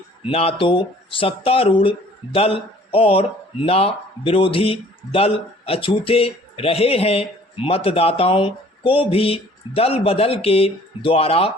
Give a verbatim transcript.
ना तो सत्तारूढ़ दल और ना विरोधी दल अछूते रहे हैं। मतदाताओं को भी दल बदल के द्वारा